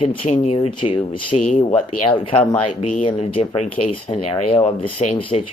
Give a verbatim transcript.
continue to see what the outcome might be in a different case scenario of the same situation.